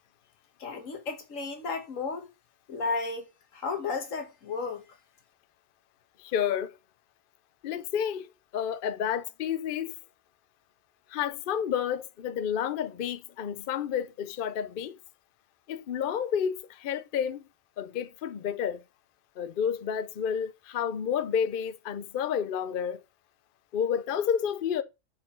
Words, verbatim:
Can you explain that more? Like, how does that work? Sure. Let's say uh, a bat species has some birds with longer beaks and some with shorter beaks. If long beaks help them uh, get food better, uh, those birds will have more babies and survive longer. Over thousands of years,